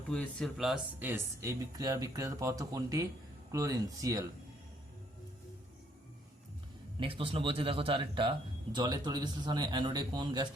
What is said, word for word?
Two H C L plus S, এই বিক্রিয়ার বিক্রিয়াজাত পদার্থ কোনটি? Chlorine, CL. নেক্সট প্রশ্ন বলছে দেখো চারেরটা, জলের তড়িৎ বিশ্লেষণে অ্যানোডে কোন গ্যাস